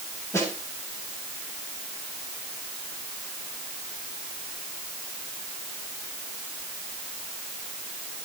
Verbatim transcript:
(no speech)